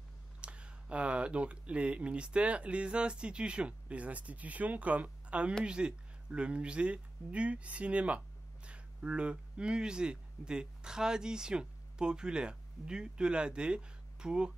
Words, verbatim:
Euh, donc les ministères, les institutions, les institutions comme un musée, le musée du cinéma, le musée des traditions populaires, du, de la, des, pour